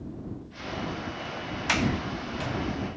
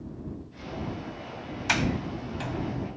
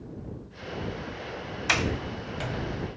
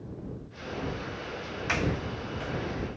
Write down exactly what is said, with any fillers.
(no speech)